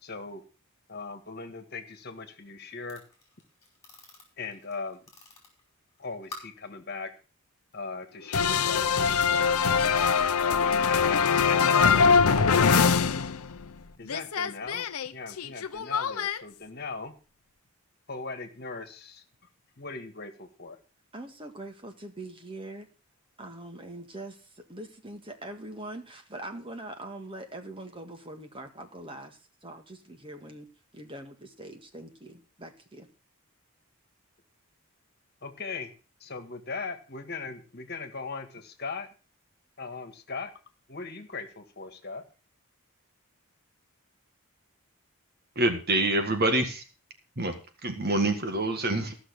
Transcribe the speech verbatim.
So, uh, Belinda, thank you so much for your share, and uh, always keep coming back uh, to share with us. This has Danelle? been a yeah, teachable yeah, moment. So Danelle, poetic nurse, what are you grateful for? I'm so grateful to be here. Um, and just listening to everyone, but I'm gonna um, let everyone go before me, Garth. I'll go last, so I'll just be here when you're done with the stage. Thank you. Back to you. Okay, so with that, we're gonna we're gonna go on to Scott. Um, Scott, what are you grateful for, Scott? Good day, everybody. Well, good morning for those, and